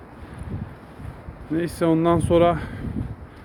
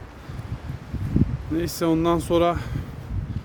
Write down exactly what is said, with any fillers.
Neyse ondan sonra